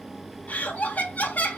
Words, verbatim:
What the heck?